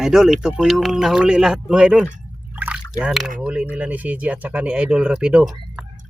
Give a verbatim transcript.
Idol, ito po yung nahuli lahat mga idol. Yan yung huli nila ni C J at saka ni Idol Rapido.